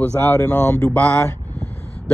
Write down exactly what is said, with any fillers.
was out in um Dubai.